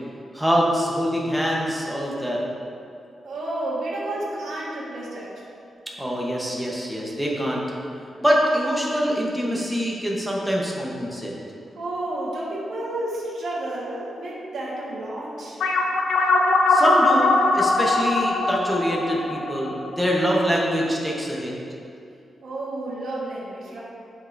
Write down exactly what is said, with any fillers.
Hugs, holding hands, all of that. Oh, video calls can't replace that. Oh, yes, yes, yes, they can't. But emotional intimacy can sometimes compensate. Oh, do people struggle with that a lot? Some do, especially touch oriented people. Their love language takes a hit. Oh, love language. Love.